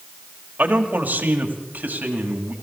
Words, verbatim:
I don't want a scene of kissing and